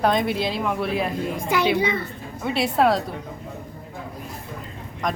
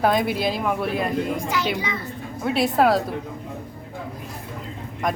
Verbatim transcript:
आम्ही बिर्याणी मागवली आहे. टेस्ट सांगा तू.